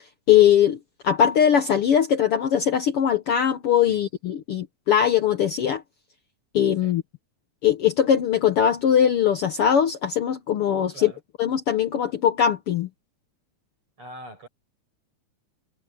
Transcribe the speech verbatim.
Eh, aparte de las salidas que tratamos de hacer así como al campo y, y- y playa, como te decía, Sí, em, e- esto que me contabas tú de los asados, hacemos como, siempre claro. podemos también como tipo camping. Ah, claro.